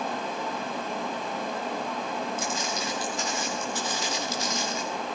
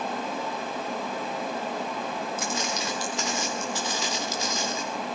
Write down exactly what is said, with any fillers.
(no speech)